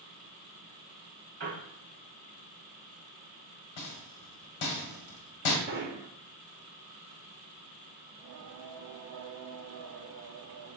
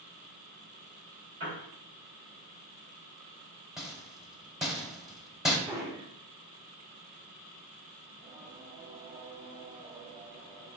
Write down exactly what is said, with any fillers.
(no speech)